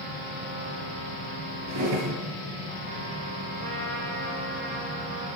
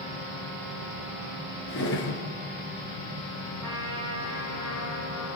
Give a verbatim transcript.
(no speech)